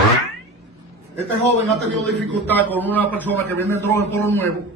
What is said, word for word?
Este joven ha tenido dificultad con una persona que vende droga en Pueblo Nuevo.